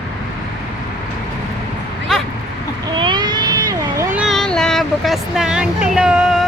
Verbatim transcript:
Ah! La la la la! Bukas na ang tilog!